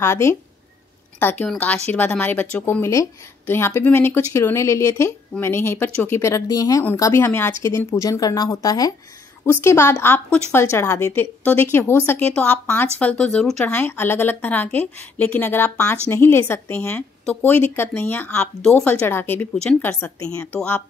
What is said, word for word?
खा दें ताकि उनका आशीर्वाद हमारे बच्चों को मिले। तो यहाँ पे भी मैंने कुछ खिलौने ले लिए थे, वो मैंने यहीं पर चौकी पे रख दिए हैं। उनका भी हमें आज के दिन पूजन करना होता है। उसके बाद आप कुछ फल चढ़ा देते, तो देखिए हो सके तो आप पांच फल तो जरूर चढ़ाएं अलग अलग तरह के, लेकिन अगर आप पांच नहीं ले सकते हैं तो कोई दिक्कत नहीं है, आप दो फल चढ़ा के भी पूजन कर सकते हैं। तो आप